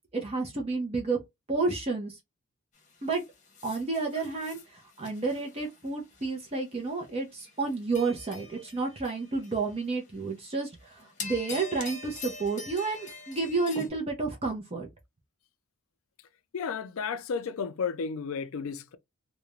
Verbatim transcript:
it has to be in bigger portions. But on the other hand, underrated food feels like, you know, it's on your side. It's not trying to dominate you, it's just there trying to support you and give you a little bit of comfort. Yeah, that's such a comforting way to describe.